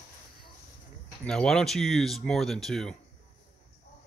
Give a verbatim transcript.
Now, why don't you use more than two?